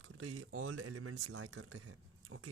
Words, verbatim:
तो ये all elements लाई करते हैं। ओके,